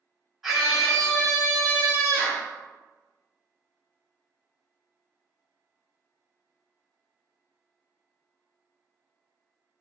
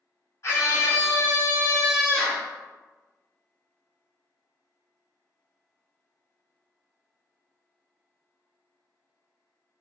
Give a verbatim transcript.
(no speech)